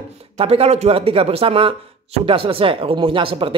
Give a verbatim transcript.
Tapi kalau juara tiga bersama sudah selesai, rumusnya seperti